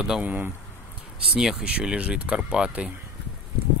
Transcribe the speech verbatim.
Снег еще лежит, Карпаты.